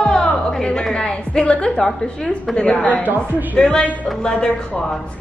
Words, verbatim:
Oh, okay. And they look nice. They look like doctor shoes, but they yeah. look nice. Doctor shoes. They're like leather clogs.